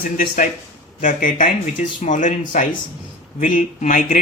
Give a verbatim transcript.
in this type, the cation which is smaller in size will migrate